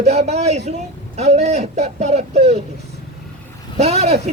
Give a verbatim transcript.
Dá mais um alerta para todos. Para se